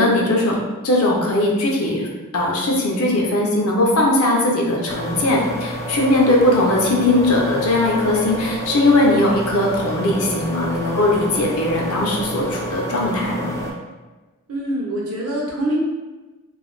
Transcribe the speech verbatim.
那你这种这种可以具体呃事情具体分析，能够放下自己的成见，去面对不同的倾听者的这样一颗心，是因为你有一颗同理心吗？你能够理解别人当时所处的状态吗？嗯，我觉得同理